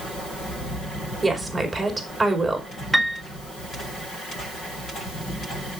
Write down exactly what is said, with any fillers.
Yes, my pet, I will.